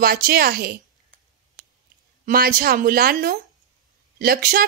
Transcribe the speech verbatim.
वाचे आहे. माझ्या मुलांनो, लक्षात